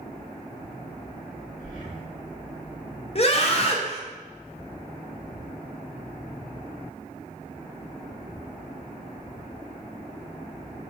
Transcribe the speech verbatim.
(no speech)